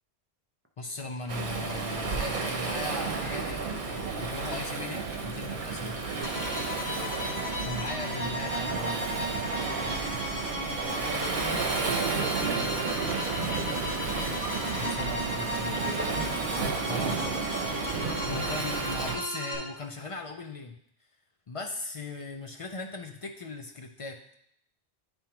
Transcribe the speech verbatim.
بص لما ن- نقدر في النهاية الحاجات دي نحط اي سي ميديا نضيف الاي سي ميديا ومعايا في الاخر وكان آه، بص وكان شغالين على اوبن ليه، بس مشكلتها ان انت مش بتكتب السكريبتات.